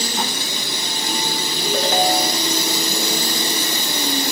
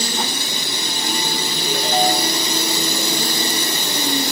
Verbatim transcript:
(no speech)